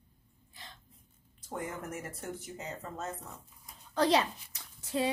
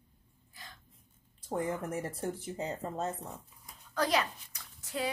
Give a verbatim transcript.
twelve, and then the two that you had from last month. Oh, yeah. ten.